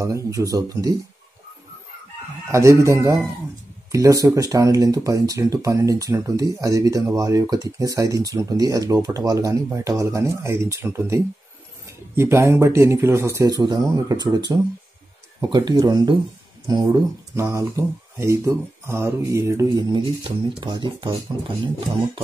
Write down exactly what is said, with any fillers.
బాగా యూజ్ అవుతుంది. అదేవిధంగా పిల్లర్స్ యొక్క స్టాండర్డ్ లెంత్ పది ఇంచులు ఇంటూ పన్నెండు ఇంచులు ఉంటుంది. అదేవిధంగా వాల్ యొక్క థిక్నెస్ ఐదు ఇంచులు ఉంటుంది. అది లోపల వాల్ కానీ బయట వాల్ కానీ ఐదు ఇంచులు ఉంటుంది. ఈ ప్లానింగ్ బట్టి ఎన్ని పిల్లర్స్ వస్తాయో చూద్దాము. ఇక్కడ చూడొచ్చు, ఒకటి రెండు మూడు నాలుగు ఐదు ఆరు ఏడు ఎనిమిది తొమ్మిది పది పదకొండు పన్నెండు పదమూడు